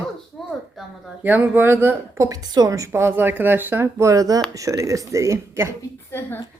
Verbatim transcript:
Smooth'tu ama daha. Yağmur bu arada Popit'i sormuş bazı arkadaşlar. Bu arada şöyle göstereyim. Gel. Popit'i.